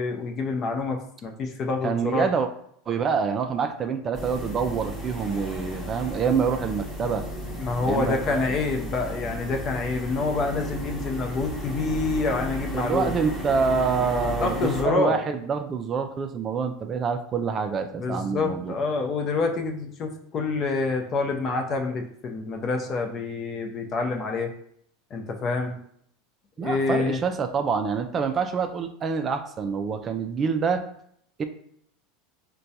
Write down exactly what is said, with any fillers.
ويجيب المعلومه ما فيش في ضغط كان زرار. يدوي بقى، يعني هو كان معاه كتابين ثلاثه يقعد يدور فيهم وفاهم، يا اما يروح المكتبه. ما هو ده كان عيب بقى، يعني ده كان عيب ان هو بقى لازم يبذل مجهود كبير عشان يجيب معلومه. دلوقتي انت ضغط الزرار واحد، ضغط الزرار خلص الموضوع، انت بقيت عارف كل حاجه اساسا بالظبط. اه ودلوقتي تيجي تشوف كل طالب معاه تابلت في المدرسه بي... بيتعلم عليه، انت فاهم؟ لا إيه؟ فرق شاسع طبعا، يعني انت ما ينفعش بقى تقول انا الاحسن، هو كان الجيل ده